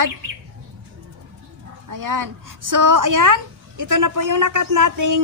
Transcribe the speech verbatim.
Ayan. So, ayan. Ito na po yung nakat nating